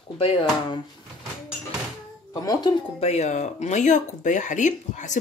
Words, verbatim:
كوبايه طماطم، كوبايه ميه، كوبايه حليب. هسيب